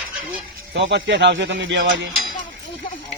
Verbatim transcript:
તો પછી ક્યાં આવશો તમે બે વાગે?